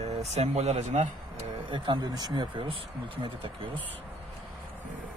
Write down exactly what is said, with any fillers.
E, sembol aracına e, ekran dönüşümü yapıyoruz. Multimedya takıyoruz.